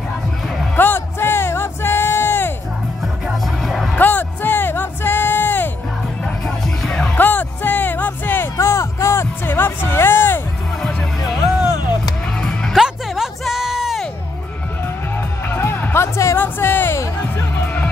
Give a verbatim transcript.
거침없이 거침없이 거침없이 더 거침없이 거침없이 거침없이